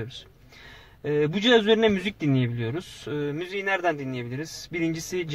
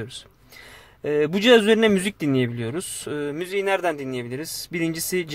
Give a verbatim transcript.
Bu cihaz üzerine müzik dinleyebiliyoruz. Müziği nereden dinleyebiliriz? Birincisi